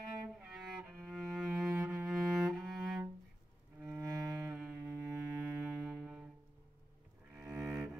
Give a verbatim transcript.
(no speech)